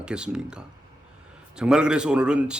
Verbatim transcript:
않겠습니까? 정말 그래서 오늘은